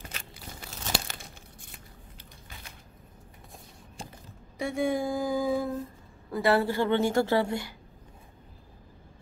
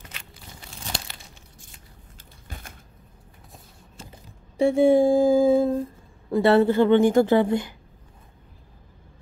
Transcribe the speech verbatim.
Tadaan! Ang dami ko sobrang nito, grabe.